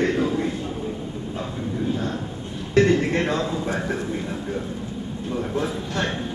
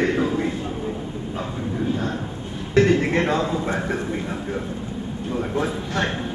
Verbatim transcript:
tự mình học phần thứ hai. Thế thì những cái đó không phải tự mình làm được, mà phải có sách